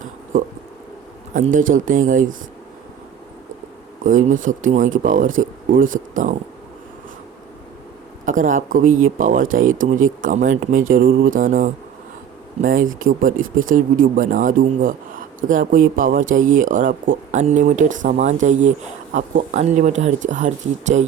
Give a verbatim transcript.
तो अंदर चलते हैं गाइस। गाइस मैं शक्तिमान की पावर से उड़ सकता हूँ। अगर आपको भी ये पावर चाहिए तो मुझे कमेंट में ज़रूर बताना, मैं इसके ऊपर स्पेशल वीडियो बना दूँगा। अगर आपको ये पावर चाहिए और आपको अनलिमिटेड सामान चाहिए, आपको अनलिमिटेड हर हर चीज़ चाहिए